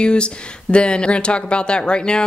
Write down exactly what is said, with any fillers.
use, then we're going to talk about that right now.